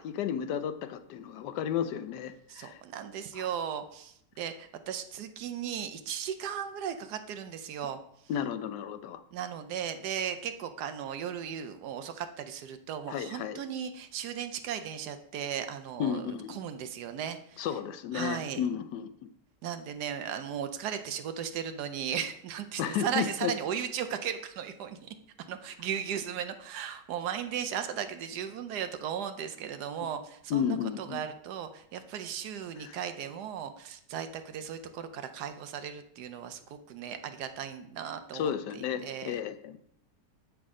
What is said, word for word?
いかに無駄だったかっていうのが分かりますよね。そうなんですよ。で、私通勤にいちじかんぐらいかかってるんですよ。なるほど、なるほど。なので、で、結構あの夜夕遅かったりすると、もうはいはい。本当に終電近い電車ってあうんうの混むんん。ですよね。そうですね。うんうはい。ん。なんでね、あのもう疲れて仕事してるのに、なんていうの、さらにさらに追い打ちをかけるかのように、あの、ぎゅうぎゅう詰めの、もう満員電車朝だけで十分だよとか思うんですけれども、うんうそんなことがあん。ると、やっぱり週にかいでも在宅でそういうところから解放されるっていうのはすごくね、ありがたいなとそう思っていですよね。て、ええ